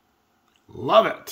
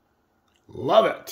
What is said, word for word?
Love it.